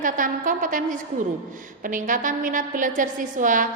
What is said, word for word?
peningkatan kompetensi guru, peningkatan minat belajar siswa,